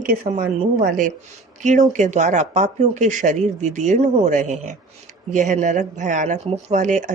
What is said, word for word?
के समान मुंह वाले कीड़ों के द्वारा पापियों के शरीर विदीर्ण हो रहे हैं। यह नरक भयानक मुख वाले